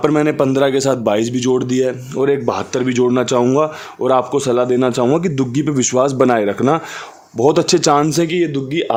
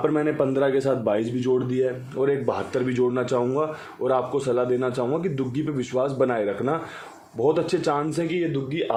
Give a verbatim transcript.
पर मैंने पंद्रह के साथ बाईस भी जोड़ दिया है और एक बहत्तर भी जोड़ना चाहूँगा और आपको सलाह देना चाहूँगा कि दुग्गी पे विश्वास बनाए रखना। बहुत अच्छे चांस है कि ये दुग्गी